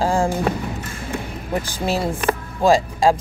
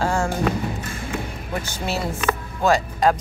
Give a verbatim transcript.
Um, which means what? Absolutely.